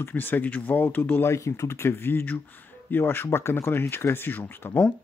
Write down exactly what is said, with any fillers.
que me segue de volta, eu dou like em tudo que é vídeo. E eu acho bacana quando a gente cresce junto, tá bom?